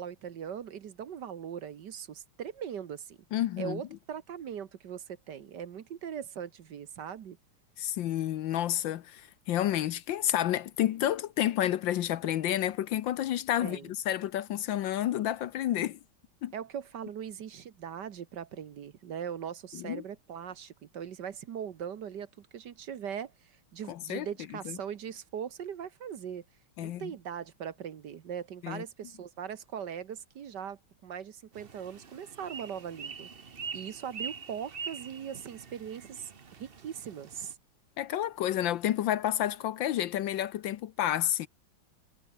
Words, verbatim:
o italiano, eles dão um valor a isso tremendo, assim. É outro Uhum. tratamento que você tem. É muito interessante ver, sabe? Sim, nossa, realmente. Quem sabe, né? Tem tanto tempo ainda pra gente aprender, né? Porque enquanto a gente tá vivo, o Tem. cérebro tá funcionando, dá pra aprender. É o que eu falo, não existe idade para aprender, né? O nosso cérebro é plástico, então ele vai se moldando ali a tudo que a gente tiver de, Com de certeza. dedicação e de esforço, ele vai fazer. Não É, tem idade para aprender, né? Tem é. várias pessoas, várias colegas que já com mais de cinquenta anos começaram uma nova língua. E isso abriu portas e, assim, experiências riquíssimas. É aquela coisa, né? O tempo vai passar de qualquer jeito, é melhor que o tempo passe.